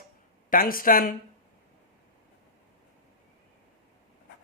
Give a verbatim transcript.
tungsten,